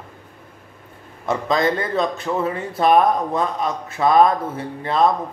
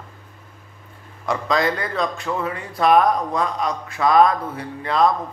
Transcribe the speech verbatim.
और पहले जो अक्षौहिणी था वह अक्षादुहिन्याम